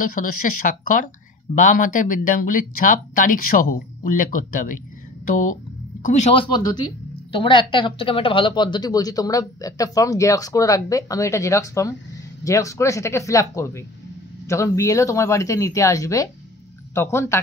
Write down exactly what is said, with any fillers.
সদস্যের স্বাক্ষর, বাম হাতের বিদ্যাঙ্গুলির ছাপ, তারিখ সহ উল্লেখ করতে হবে। তো খুবই সহজ পদ্ধতি। তোমরা একটা সবথেকে আমি একটা ভালো পদ্ধতি বলছি, তোমরা একটা ফর্ম জেরক্স করে রাখবে। আমি এটা জেরক্স ফর্ম জেরক্স করে সেটাকে ফিল আপ করবে। যখন বিএলও তোমার বাড়িতে নিতে আসবে তখন